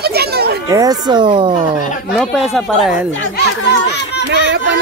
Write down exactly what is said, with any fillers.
Eso, no pesa para él.